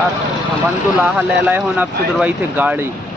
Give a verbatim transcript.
Mantu laha lela hon ab sudurwai the gaadi